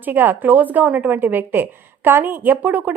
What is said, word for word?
మంచిగా క్లోజ్గా ఉన్నటువంటి వ్యక్తే. కానీ ఎప్పుడు కూడా